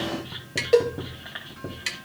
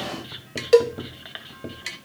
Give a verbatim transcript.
(no speech)